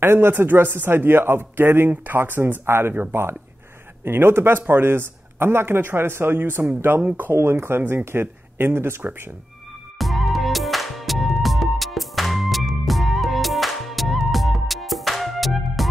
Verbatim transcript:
And let's address this idea of getting toxins out of your body. And you know what the best part is? I'm not going to try to sell you some dumb colon cleansing kit in the description.